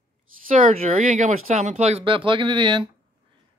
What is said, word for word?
Serger, you ain't got much time. I'm plug, plugging it in.